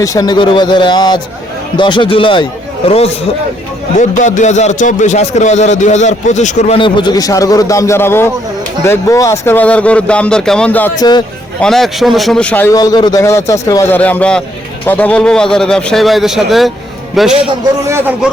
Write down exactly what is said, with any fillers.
মিশানি গরু বাজারে আজ দশই জুলাই রোজ বুধবার দুই হাজার চব্বিশ। আজকের বাজারে দুই হাজার পঁচিশ কোরবানি উপযোগী ষাঁড় গরুর দাম জানাবো, দেখবো আজকের বাজার গরুর দাম দর কেমন যাচ্ছে। অনেক সুন্দর সুন্দর শাহিওয়াল গরু দেখা যাচ্ছে আজকের বাজারে। আমরা কথা বলবো বাজারে ব্যবসায়ী ভাইদের সাথে। বেশ